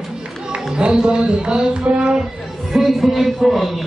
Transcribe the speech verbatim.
Next one is the first round, sixteen four.